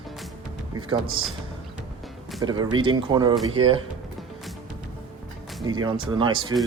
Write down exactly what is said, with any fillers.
We've got a bit of a reading corner over here, leading on to the nice view